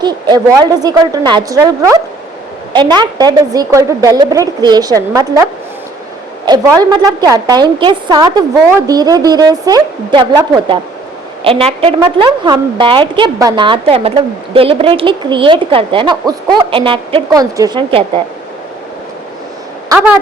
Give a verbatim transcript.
कि evolved is equal to natural growth, enacted is equal to deliberate creation। मतलब evolve मतलब क्या, time के साथ वो धीरे धीरे से डेवलप होता है। enacted मतलब हम बैठ के बनाते हैं, मतलब deliberately create करते हैं ना, उसको enacted कॉन्स्टिट्यूशन कहते हैं। अब